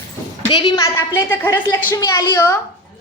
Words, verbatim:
देवी मात आपल्या इथं खरंच लक्ष्मी आली हो.